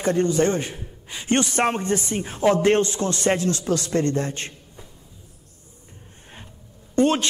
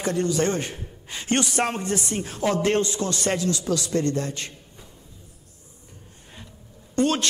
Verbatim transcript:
de Jesus aí hoje? E o salmo que diz assim: ó Deus, concede-nos prosperidade. O